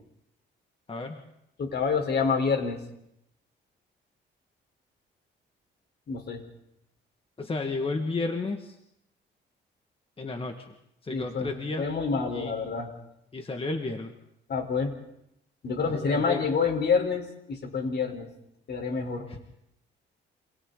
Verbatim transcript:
A ver. Tu caballo se llama Viernes. No sé. O sea, llegó el viernes en la noche. Se Sí, quedó fue, tres días fue muy malo, la y, verdad. y salió el viernes. Ah, pues. Yo creo que sería más, llegó en viernes y se fue en viernes. Quedaría mejor.